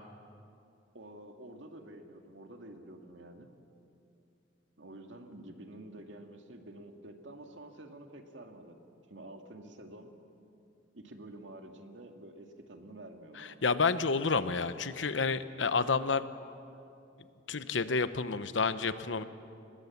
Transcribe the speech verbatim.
O- Orada da beğeniyordum. Orada da izliyordum yani. O yüzden Gibi'nin de gelmesi beni mutlu etti ama son sezonu pek sarmadı. Şimdi altıncı sezon iki bölüm haricinde böyle eski tadını vermiyor bana. Ya bence olur ama ya. Çünkü yani e, adamlar Türkiye'de yapılmamış, daha önce yapılmamış